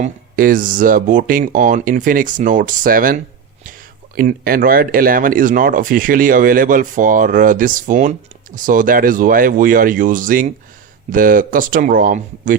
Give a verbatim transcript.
is uh, booting on Infinix Note seven. In Android eleven is not officially available for uh, this phone, so that is why we are using the custom ROM which